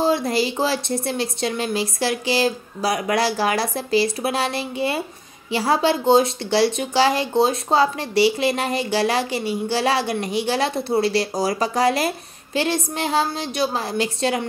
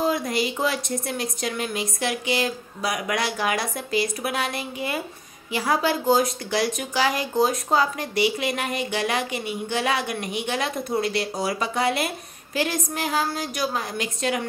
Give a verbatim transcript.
और दही को अच्छे से मिक्सचर में मिक्स करके बड़ा गाढ़ा सा पेस्ट बना लेंगे। यहाँ पर गोश्त गल चुका है। गोश्त को आपने देख लेना है गला कि नहीं गला। अगर नहीं गला तो थोड़ी देर और पका लें। फिर इसमें हम जो मिक्सचर हमने